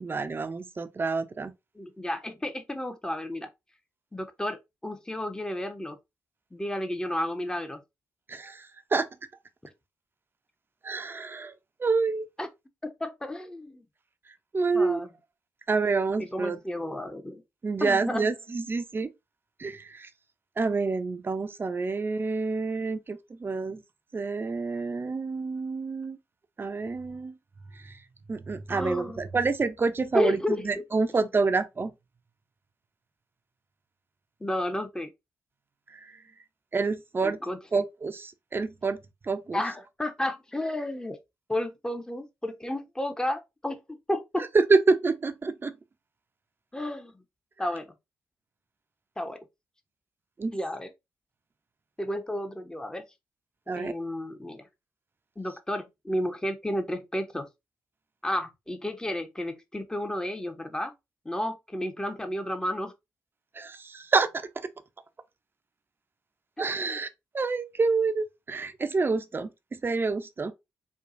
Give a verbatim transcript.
Vale, vamos otra, otra. Ya, este, este me gustó. A ver, mira. Doctor, un ciego quiere verlo. Dígale que yo no hago milagros. Bueno, a ver, vamos. Y como el ciego va a verlo. Ya, ya, sí, sí, sí. A ver, vamos a ver qué te puedo hacer. A ver. A ver, ¿cuál es el coche favorito de un fotógrafo? No, no sé. El Ford el Focus. El Ford Focus. Ford Focus, ¿por qué enfoca? Está bueno. Está bueno. Ya, a ver. Te cuento otro yo, a ver. A ver. Eh, mira. Doctor, mi mujer tiene tres pechos. Ah, ¿y qué quiere? Que le extirpe uno de ellos, ¿verdad? No, que me implante a mi otra mano. Ay, qué bueno. Ese me gustó. Ese de ahí me gustó.